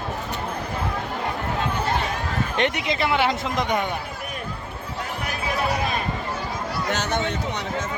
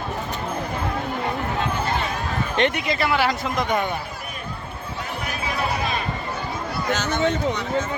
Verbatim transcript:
এইদিকে ক্যামেরা এখন সুন্দর দেখা যায়।